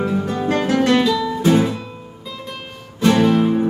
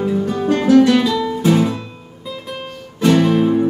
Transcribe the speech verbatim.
(no speech)